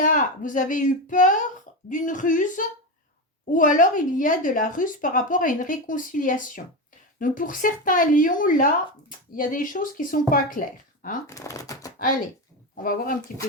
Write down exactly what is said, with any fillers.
Là, vous avez eu peur d'une ruse ou alors il y a de la ruse par rapport à une réconciliation. Donc, pour certains lions, là, il y a des choses qui ne sont pas claires. Hein. Allez, on va voir un petit peu